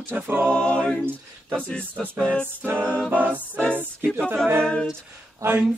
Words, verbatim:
guter Freund, das ist das Beste, was es gibt auf der Welt. Ein